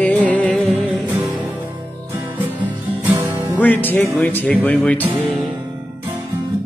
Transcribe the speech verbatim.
Gui the, gui the, gui gui the.